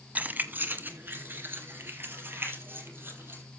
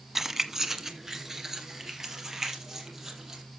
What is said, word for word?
(no speech)